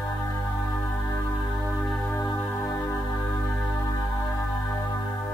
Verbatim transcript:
(no speech)